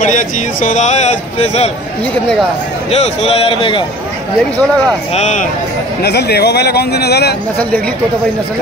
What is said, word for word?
बढ़िया चीज सौदा है स्पेशल। ये कितने का है? ये सोलह हजार रुपए का। ये भी सोलह का? हाँ। नस्ल देखो पहले कौन सी नस्ल है? नस्ल देख ली, तोता भाई नस्ल है।